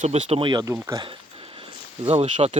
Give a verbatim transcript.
Особисто моя думка залишати